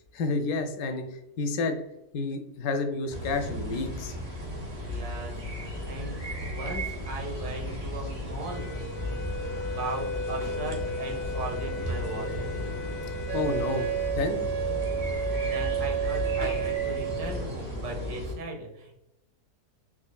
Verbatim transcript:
Yes, and he said he hasn't used cash in weeks. Yes, and once I went to a mall, bought a shirt and forget my wallet. Oh no. Then? Then I thought I had to return, but they said